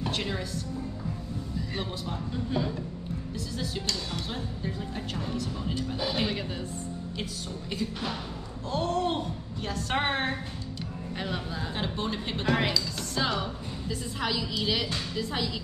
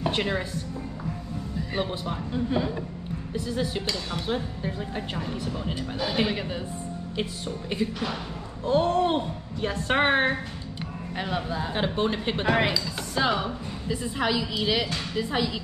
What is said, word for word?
generous local spot. Mm-hmm. This is the soup that it comes with. There's like a giant piece of bone in it, by the way. Look at this. It's so big. Oh, yes, sir. I love that. Got a bone to pick with. All right, so this is how you eat it. This is how you eat